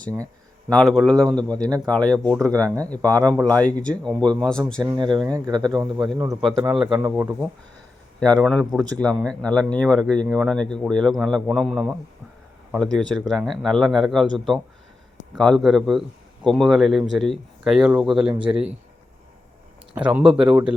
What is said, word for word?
வச்சுங்க. நாலு பல்லு தான் வந்து பார்த்திங்கன்னா காலையாக போட்டிருக்கிறாங்க. இப்போ ஆறாம் பல் ஆகிக்கிச்சு. ஒம்பது மாதம் சென் நிறைவுங்க. கிட்டத்தட்ட வந்து பார்த்திங்கன்னா ஒரு பத்து நாளில் கண்ணை போட்டுக்கும். யார் வேணாலும் பிடிச்சிக்கலாமுங்க. நல்லா நீவம் இருக்குது. எங்கே வேணால் நிற்கக்கூடிய அளவுக்கு நல்ல குணமுனமாக வளர்த்தி வச்சுருக்குறாங்க. நல்ல நிறக்கால் சுத்தம், கால் கருப்பு, கொம்புதலையிலையும் சரி, கையால் ஊக்குதலையும் சரி ரொம்ப பெருவிட்டு